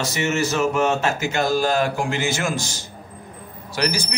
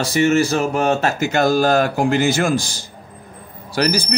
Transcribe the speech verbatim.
A series of uh, tactical uh, combinations. So in this